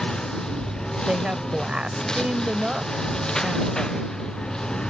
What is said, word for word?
They have glass cleaned enough, and